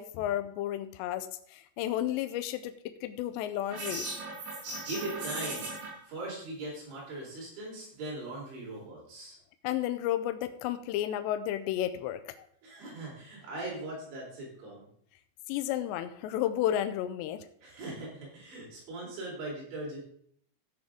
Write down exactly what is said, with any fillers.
for boring tasks. I only wish it, it could do my laundry. Give it time. First, we get smarter assistants, then laundry robots. And then robot that complain about their day at work. I watched that sitcom. Season one, Robot and Roommate. Sponsored by detergent.